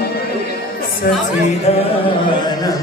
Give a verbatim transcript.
Sachidanand